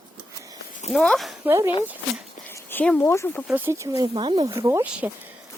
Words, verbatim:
Ну, ми, в принципі, ще можемо попросити у моєї мами гроші